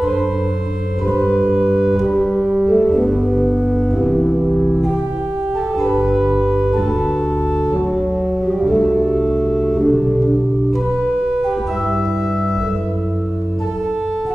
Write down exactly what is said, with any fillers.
(no speech)